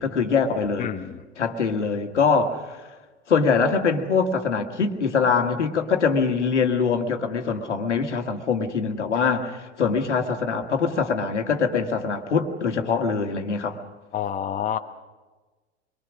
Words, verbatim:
ก็คือแยกออกไปเลยชัดเจนเลยก็ส่วนใหญ่แล้วถ้าเป็นพวกศาสนาคริสต์อิสลามเนี่ยพี่ก็จะมีเรียนรวมเกี่ยวกับในส่วนของในวิชาสังคมอีกทีนึงแต่ว่าส่วนวิชาศาสนาพระพุทธศาสนาเนี่ยก็จะเป็นศาสนาพุทธโดยเฉพาะเลยอะไรเงี้ยครับอ๋อ